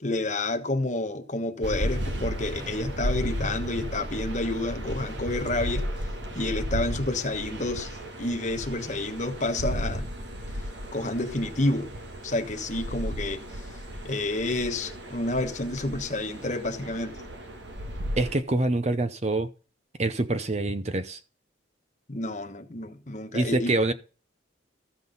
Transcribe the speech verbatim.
le da como, como poderes, porque ella estaba gritando y estaba pidiendo ayuda, Gohan coge rabia y él estaba en Super Saiyan dos, y de Super Saiyan dos pasa a Gohan definitivo, o sea que sí, como que es una versión de Super Saiyan tres básicamente. Es que Gohan nunca alcanzó el Super Saiyan tres. No, no, no, nunca. Y se quedó en el,